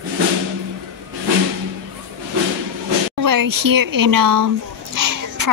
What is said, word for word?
We're here in um